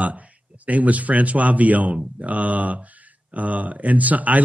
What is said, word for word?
Uh, his name was Francois Villon. Uh, uh, and so I